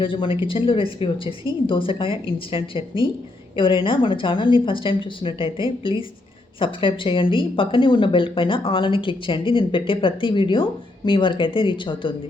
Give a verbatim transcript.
ఈరోజు మన కిచెన్లో రెసిపీ వచ్చేసి దోసకాయ ఇన్స్టెంట్ చట్నీ. ఎవరైనా మన ఛానల్ని ఫస్ట్ టైం చూస్తున్నట్టయితే ప్లీజ్ సబ్స్క్రైబ్ చేయండి. పక్కనే ఉన్న బెల్ పైన ఆల్ అని క్లిక్ చేయండి. నేను పెట్టే ప్రతి వీడియో మీ వరకు అయితే రీచ్ అవుతుంది.